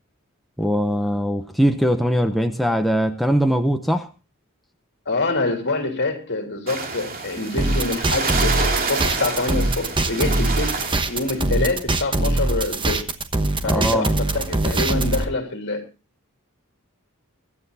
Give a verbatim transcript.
و- وكتير كده ثمانية وأربعين ساعة، ده الكلام ده موجود صح؟ اه انا الاسبوع اللي فات بالظبط نزلت يوم الاحد الصبح الساعه تمانية الصبح، رجعت البيت يوم الثلاث الساعه اتناشر الظهر. فانت اه. حسبتها كده تقريبا داخله في ال